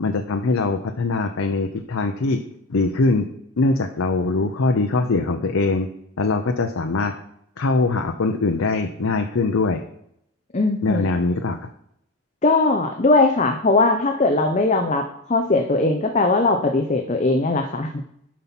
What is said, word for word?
มันจะทำให้เราพัฒนาไปในทิศทางที่ดีขึ้นเนื่องจากเรารู้ข้อดีข้อเสียของตัวเองแล้วเราก็จะสามารถเข้าหาคนอื่นได้ง่ายขึ้นด้วยอืแนวแนวนี้หรือเปล่าครับก็ด้วยค่ะเพราะว่าถ้าเกิดเราไม่ยอมรับข้อเสียตัวเองก็แปลว่าเราปฏิเสธตัวเองนั่นแหละค่ะ